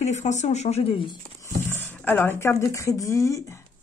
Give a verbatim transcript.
Les Français ont changé de vie. Alors, la carte de crédit,